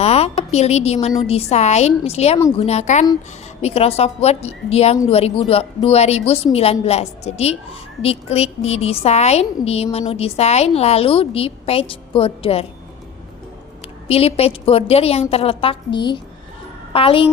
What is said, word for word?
Pilih di menu desain, misalnya menggunakan Microsoft Word yang dua ribu sembilan belas. Jadi diklik di desain, di menu desain, lalu di page border. Pilih page border yang terletak di paling